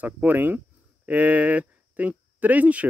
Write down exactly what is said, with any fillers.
Só que, porém, é, tem três enxertos.